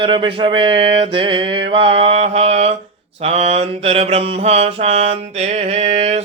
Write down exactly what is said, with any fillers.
सर्वविषवे देवाः शान्तिर्ब्रह्म शान्तिः